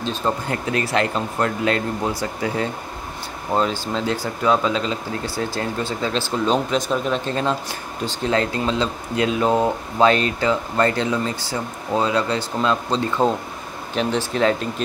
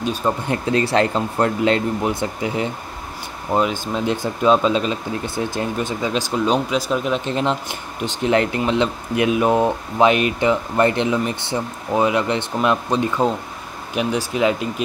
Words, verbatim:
जिसको अपन एक तरीके से आई कंफर्ट लाइट भी बोल सकते हैं। और इसमें देख सकते हो आप अलग अलग तरीके से चेंज भी हो सकता है। अगर इसको लॉन्ग प्रेस करके रखेंगे ना तो इसकी लाइटिंग मतलब yellow white white yellow mix. और अगर इसको मैं आपको दिखाऊँ कि अंदर इसकी लाइटिंग की